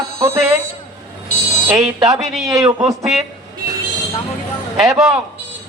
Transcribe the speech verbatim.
হতে এই দাবি নিয়ে উপস্থিত এবং